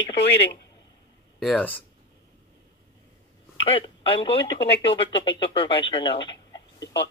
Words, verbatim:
Thank you for waiting. Yes. Alright, I'm going to connect you over to my supervisor now.